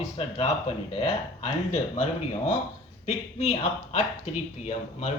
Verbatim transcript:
drop பண்ணிவிடு and மறுபடியும் big me up at three PM மறுபடியும்